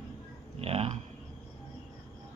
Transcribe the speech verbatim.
ya.